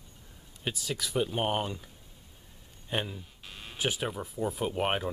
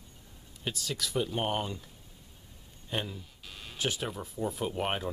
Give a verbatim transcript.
It's six foot long and just over four foot wide on